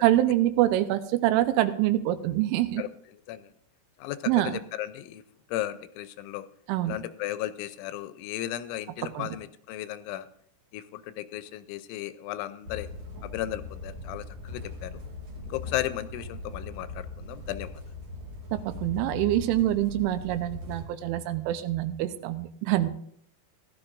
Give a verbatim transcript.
కళ్ళు నిండిపోతాయి ఫస్ట్. తర్వాత కడుపు నిండిపోతుంది. కరెక్ట్. నిజంగానే. చాలా చక్కగా ఆ! చెప్పారండి. ఈ ఫుడ్ డెకరేషన్‌లో అవును. ఎలాంటి ప్రయోగాలు చేశారు? ఏ విధంగా తప్పకుండా. ఇంటిల్లిపాది మెచ్చుకునే విధంగా ఈ ఫుడ్ డెకరేషన్ చేసి వాళ్ళందరి అభినందనలు పొందారు. చాలా చక్కగా చెప్పారు. ఇంకొకసారి మంచి విషయంతో మళ్ళీ మాట్లాడుకుందాం. ధన్యవాదాలు. తప్పకుండా. ఈ విషయం గురించి మాట్లాడడానికి నాకు చాలా సంతోషంగా అనిపిస్తోంది. ధన్యవాదాలు.